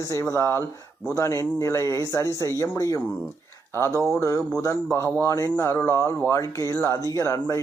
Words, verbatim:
செய்வதால் புதனின் நிலையை சரி செய்ய முடியும். அதோடு புதன் பகவானின் அருளால் வாழ்க்கையில் அதிக நன்மை